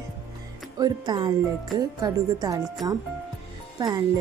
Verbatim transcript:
ഒരു പാനിലേക്ക് കടുക് താളിക്കാം. പാനിൽ